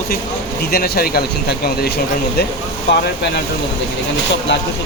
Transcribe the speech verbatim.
ডিজাইনের শাড়ি কালেকশন থাকবে আমাদের এই শোটার মধ্যে। পাড়ের প্যানেলটার মধ্যে দেখেন এখানে সব লাগবে